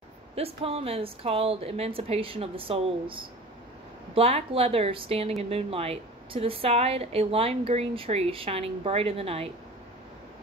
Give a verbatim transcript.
This poem is called Emancipation of the Souls. Black leather standing in moonlight. To the side, a lime green tree shining bright in the night.